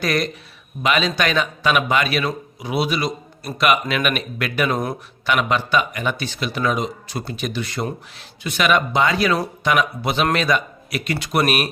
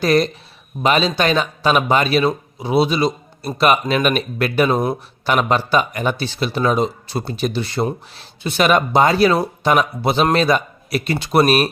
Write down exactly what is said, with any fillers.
అంటే బాలింత అయిన తన భార్యను, రోజులు ఇంకా నిండని బిడ్డను తన భర్త ఎలా తీసుకెళ్తున్నాడో చూపించే దృశ్యం చూసారా. భార్యను తన భుజం మీద ఎక్కించుకొని